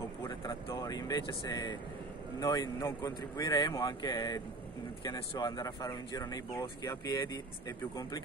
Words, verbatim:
oppure trattori. Invece se noi non contribuiremo, anche che ne so, andare a fare un giro nei boschi a piedi è più complicato.